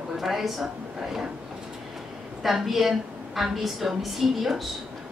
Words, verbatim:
Voy para eso, voy para allá. También han visto homicidios,